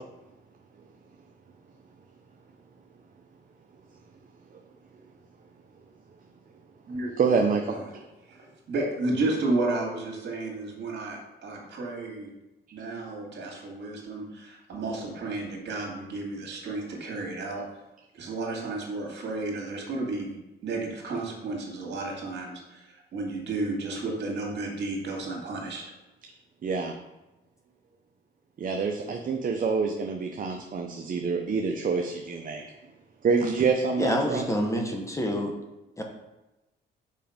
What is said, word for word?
Go ahead, Michael. The gist of what I was just saying is when I, I pray now to ask for wisdom, I'm also praying that God would give me the strength to carry it out. Because a lot of times we're afraid, or there's going to be negative consequences a lot of times when you do, just with the no good deed goes unpunished. Yeah. Yeah, there's. I think there's always going to be consequences, either either choice you do make. Greg, did you have something? Yeah, I was just going to mention too,